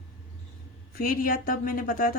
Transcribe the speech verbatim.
फिर या तब मैंने बताया था